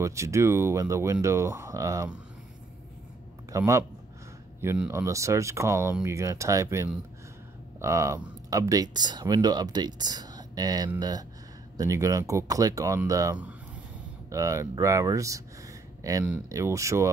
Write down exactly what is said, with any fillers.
What you do when the window um, come up, you on the search column, you're gonna type in um, updates, window updates, and uh, then you're gonna go click on the uh, drivers, and it will show up